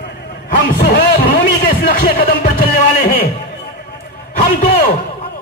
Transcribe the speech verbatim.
हम सुहेब रूमी के इस नक्शे कदम पर चलने वाले हैं। हम तो